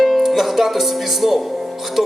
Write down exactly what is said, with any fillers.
нагадати собі знову, хто